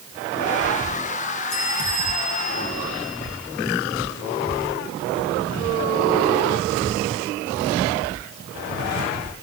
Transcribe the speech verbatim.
(no speech)